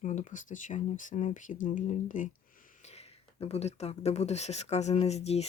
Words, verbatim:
водопостачання, все необхідне для людей. Да буде так, да буде все сказане здійснено.